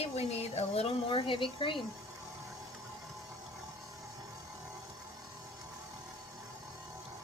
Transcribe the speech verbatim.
We need a little more heavy cream.